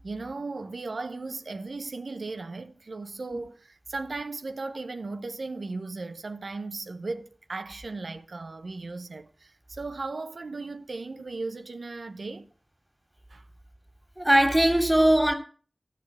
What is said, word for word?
you know we all use every single day, right? so so sometimes without even noticing we use it, sometimes with action, like uh, we use it. So how often do you think we use it in a day? I think so on